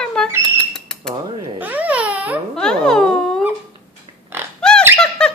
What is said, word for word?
Mama. Oi. Oh. Oh.